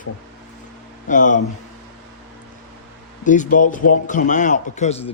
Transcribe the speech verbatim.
Um, these bolts won't come out because of the